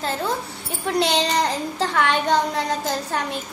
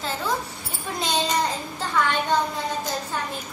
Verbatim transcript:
ఇప్పుడు నేను ఎంత హాయిగా ఉన్నానో తెలుసా మీకు?